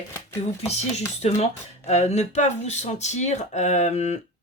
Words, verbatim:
que vous puissiez justement euh, ne pas vous sentir... Euh,